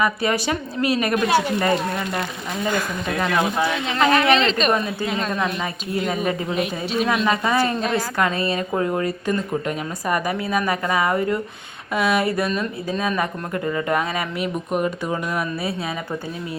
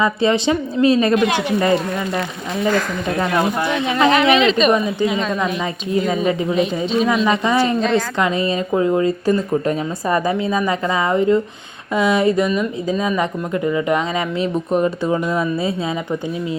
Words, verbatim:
അത്യാവശ്യം മീനൊക്കെ പിടിച്ചിട്ടുണ്ടായിരുന്നു. കണ്ട നല്ല രസമുണ്ട് കാണാൻ. അങ്ങനെ വീട്ടിൽ വന്നിട്ട് ഇതിനൊക്കെ നന്നാക്കി നല്ല അടിപൊളിയായിട്ട്. ഇത് നന്നാക്കാൻ ഭയങ്കര റിസ്ക്കാണ്. ഇങ്ങനെ കൊഴി കൊഴുത്ത് നിൽക്കും കേട്ടോ. നമ്മൾ സാധാ മീൻ നന്നാക്കണ ആ ഒരു ഇതൊന്നും ഇതിന് നന്നാക്കുമ്പോൾ കിട്ടില്ല കേട്ടോ. അങ്ങനെ അമ്മി ബുക്കൊക്കെ എടുത്തുകൊണ്ട് വന്ന് ഞാനപ്പോൾ തന്നെ മീൻ